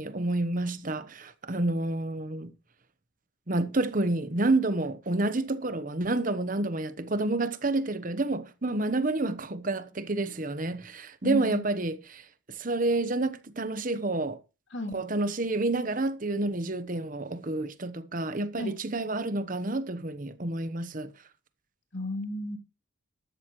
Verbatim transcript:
思いました。あの、まあ、特に何度も同じところを何度も何度もやって子供が疲れてるから、でも、まあ、学ぶには効果的ですよね。でもやっぱりそれじゃなくて楽しい方、はい。こう楽しみながらっていうのに重点を置く人とか、やっぱり違いはあるのかなというふうに思います。あー